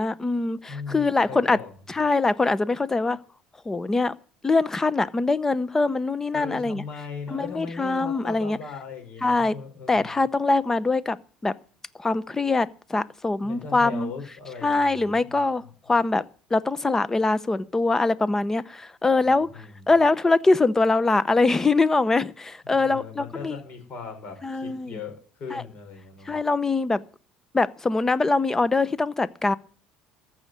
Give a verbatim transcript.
อืม อืม คือหลายคนอาจ ใช่ หลายคนอาจจะไม่เข้าใจว่า โอ้โฮ เนี่ยเลื่อนขั้นน่ะ มันได้เงินเพิ่ม มันนู่นนี่เออ นั่น อะไรทอย่างเงี้ำย ไมทเนาำะ ไเมออ ทไำม่ทไม่ต้องทำ ำ อะไรอย่างเงี้ย บลา ๆ อะไรอย่างงี้ใช่ เนาะ เอแต่อ ๆ ถ้าต้องแลกมาด้วยกับแบบ ความเครียดสะสม Mental ความ health อะไรใชอ่ ย่างงหรืีอไม่้ ก็ความแบบเราต้องสละเวลาส่วนตัว อะไรประมาณเนี้ย เออ แล้อืว ม เออ แล้วธุรกิจส่วนตัวเราล่ะ อะไร อย่างงี้ นึกออกไหม? เออ เออ เรา เราก็มี มันก็จะมีความแบบใช่ คิดเยอะขึ้ใช่ น อะไรอย่างเงี้ยเในชา่ ะ เรามีแบบ แบบสมมุตินะ เรามีออร์เดอร์ที่ต้องจัดการ